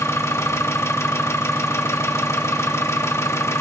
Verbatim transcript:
(no speech)